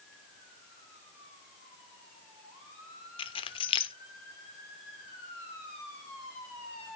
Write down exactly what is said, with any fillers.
(no speech)